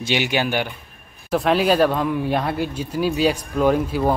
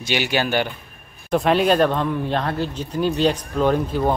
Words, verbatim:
Jail के अंदर। तो फाइनली क्या, जब हम यहाँ की जितनी भी एक्सप्लोरिंग थी वो